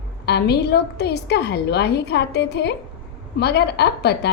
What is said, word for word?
अमीर लोग तो इसका हलवा ही खाते थे, मगर अब पता